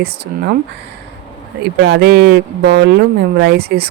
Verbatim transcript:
వేస్తున్నాం. ఇప్పుడు అదే బౌల్లో మేము రైస్ వేసుకున్నాం.